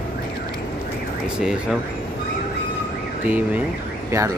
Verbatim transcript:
इसे सब टी में प्यार